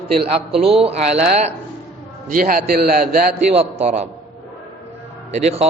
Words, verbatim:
til aqlu ala jihatil ladzati wat tarab. Jadi